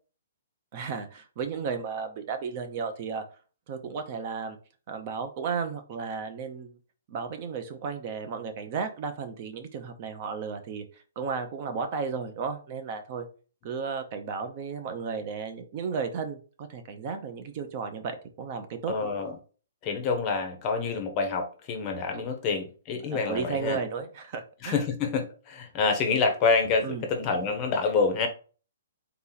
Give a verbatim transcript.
À, với những người mà bị đã bị lừa nhiều thì, ờ, thôi cũng có thể là, ờ, báo công an hoặc là nên báo với những người xung quanh để mọi người cảnh giác. Đa phần thì những cái trường hợp này họ lừa thì công an cũng là bó tay rồi, đúng không? Nên là thôi, cứ, ơ, cảnh báo với mọi người để những những người thân có thể cảnh giác được những cái chiêu trò như vậy thì cũng là một cái Ờ, tốt. thì nói chung là coi như là một bài học khi mà đã bị mất tiền, ý ý bạn Ờ, là đi vậy thay ha. người nữa ấy. À, suy nghĩ lạc quan cho cái Ừm, tinh thần nó nó đỡ buồn ha.